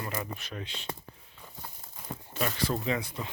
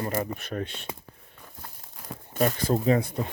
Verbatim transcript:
rady przejść. Tak są gęsto